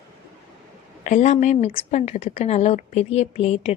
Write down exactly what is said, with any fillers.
எல்லாமே மிக்ஸ் பண்ணுறதுக்கு நல்ல ஒரு பெரிய பிளேட்